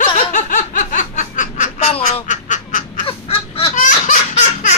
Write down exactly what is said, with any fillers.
棒啊！